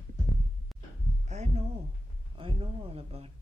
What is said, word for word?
I know. I know all about